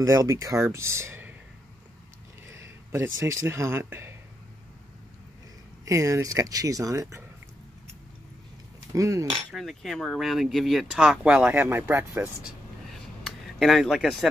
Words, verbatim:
There'll be carbs. But it's nice and hot. And it's got cheese on it. Mmm. Turn the camera around and give you a talk while I have my breakfast. And I, like I said,